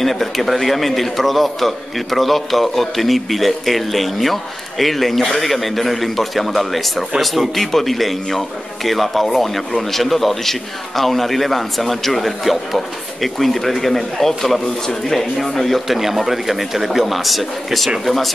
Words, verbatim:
Perché praticamente il prodotto, il prodotto ottenibile è il legno e il legno praticamente noi lo importiamo dall'estero. Questo tipo di legno, che è la Paolonia clone centododici, ha una rilevanza maggiore del pioppo e quindi praticamente oltre alla produzione di legno noi otteniamo praticamente le biomasse, che sono biomasse